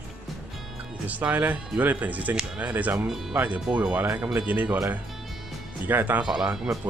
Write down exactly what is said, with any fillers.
條 slide 咧，如果你平時正常咧，你就咁拉條煲嘅話咧，咁你見呢個咧，而家係單發啦，咁啊背